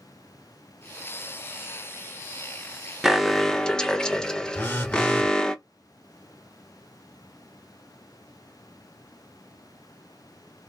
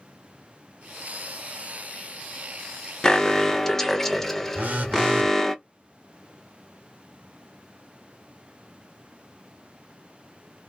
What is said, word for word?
Detected.